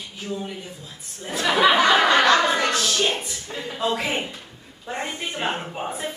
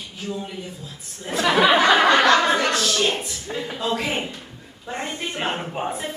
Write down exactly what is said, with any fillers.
You only live once. Let's go. I was like, shit. Okay. But I didn't think about it.